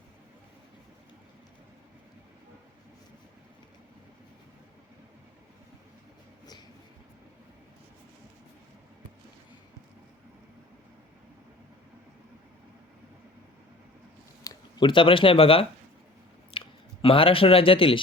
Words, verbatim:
पुढचा प्रश्न आहे बघा, महाराष्ट्र राज्यातील